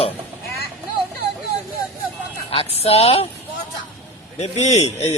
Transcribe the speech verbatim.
আকসা baby এই